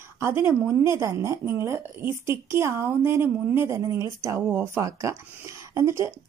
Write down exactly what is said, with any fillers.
അതിന് മുന്നേ തന്നെ നിങ്ങൾ ഈ സ്റ്റിക്കി ആവുന്നതിന് മുന്നേ തന്നെ നിങ്ങൾ സ്റ്റൗ ഓഫ് ആക്കുക. എന്നിട്ട്